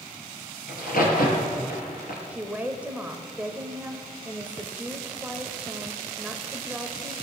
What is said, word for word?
He waved him off, begging him in a subdued, quiet tone not to draw too